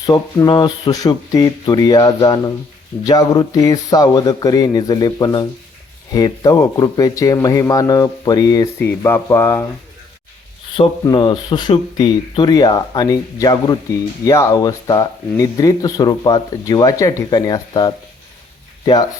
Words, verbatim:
स्वप्न सुषुप्ती तुरिया जान, जागृती सावध करी निजलेपन, हे तव कृपेचे महिमान परियेसी बापा. स्वप्न सुषुप्ती तुरिया आणि जागृती या अवस्था निद्रित स्वरूपात जीवाच्या ठिकाणी असतात. त्या